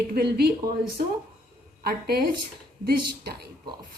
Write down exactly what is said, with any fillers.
it will be also attach this type of.